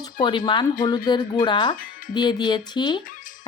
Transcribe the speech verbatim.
পরিমাণ হলুদের গুঁড়া দিয়ে দিয়েছি।